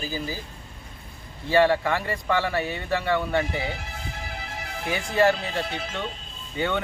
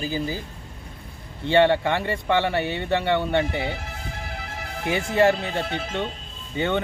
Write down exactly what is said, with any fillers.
దిగింది. ఇవాళ కాంగ్రెస్ పాలన ఏ విధంగా ఉందంటే కేసీఆర్ మీద తిట్లు, దేవుని